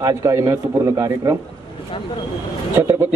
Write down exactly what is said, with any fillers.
आज का ये महत्वपूर्ण कार्यक्रम छत्रपति